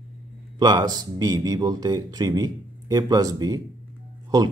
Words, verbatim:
plus B, B বলতে three B, এ plus B whole